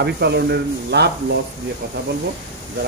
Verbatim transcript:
গাভী পালনের লাভ লস নিয়ে কথা বলবো।